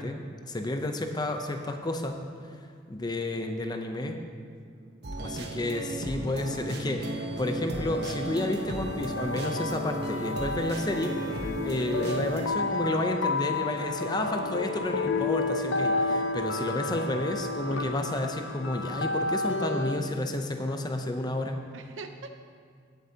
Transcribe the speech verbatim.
se pierden ciertas, ciertas cosas de, del anime. Así que sí puede ser. Es que, por ejemplo, si tú ya viste One Piece, al menos esa parte, y después ves la serie, eh, la live action como que lo vayas a entender y vayas a decir, ah, faltó esto, pero no importa, así que... Pero si lo ves al revés, como que vas a decir como, ya, ¿y por qué son tan unidos si recién se conocen hace una hora?